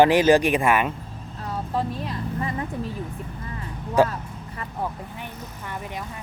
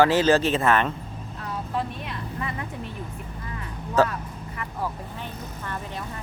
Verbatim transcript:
ตอนนี้เหลือกี่กระถางตอนนี้อ่ะน่าจะมีอยู่สิบห้าเพราะว่าคัดออกไปให้ลูกค้าไปแล้วห้า